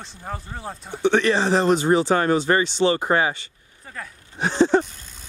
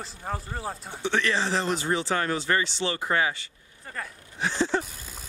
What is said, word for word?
That was real lifetime. Yeah, that was real time. It was a very slow crash. It's okay.